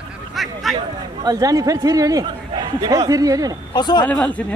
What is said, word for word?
अहिले जाने फेरि छिर्यो नि फेरि छिर्यो नि